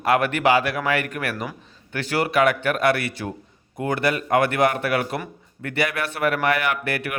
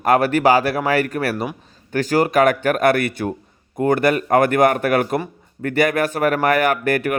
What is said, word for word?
അവധി ബാധകമായിരിക്കുമെന്നും തൃശൂർ കളക്ടർ അറിയിച്ചു. കൂടുതൽ അവധി വാർത്തകൾക്കും വിദ്യാഭ്യാസപരമായ അപ്ഡേറ്റുകൾ